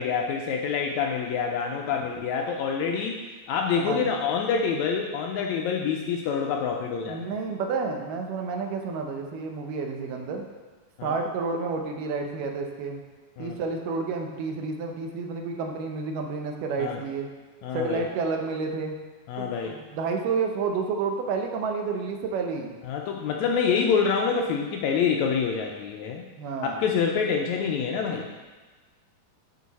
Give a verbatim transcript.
गया, फिर सैटेलाइट का मिल गया, गानों का मिल गया, तो ऑलरेडी आप देखोगे ना on the table on the table बीस तीस करोड़ का प्रॉफिट हो जाता है। नहीं पता है, मैं सुना मैंने क्या सुना था, जैसे ये मूवी है सिकंदर, साठ करोड़ में ओटीटी राइट्स लिया था इसके, तीस चालीस करोड़ के टी सीरीज ने टी सीरीज मतलब कोई कंपनी म्यूजिक कंपनी ने इसके राइट्स लिए, सैटेलाइट के अलग मिले थे। हाँ भाई, ढाई सौ या सौ दो सौ करोड़ तो पहले कमा लिए थे रिलीज से पहले ही। हाँ तो मतलब मैं यही बोल रहा हूँ ना कि फिल्म की पहले ही रिकवरी हो जाती है। हाँ। आपके सिर पे टेंशन ही नहीं है ना भाई।